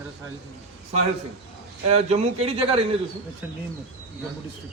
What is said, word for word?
ਸਾਹਿਲ ਸਿੰਘ। ਜੰਮੂ ਕਿਹੜੀ ਜਗ੍ਹਾ ਰਹਿੰਦੇ ਤੁਸੀਂ? ਜੰਮੂ ਡਿਸਟ੍ਰਿਕਟ।